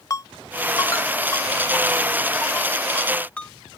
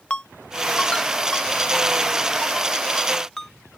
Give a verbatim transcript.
(no speech)